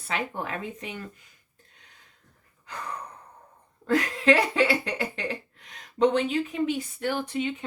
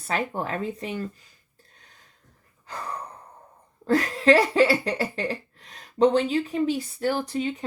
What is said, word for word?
cycle. Everything. But when you can be still too, you can